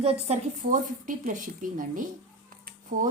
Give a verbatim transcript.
ఇది వచ్చేసరికి four fifty plus shipping అండి.